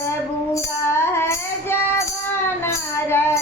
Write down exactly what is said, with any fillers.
बूंगा है जवाना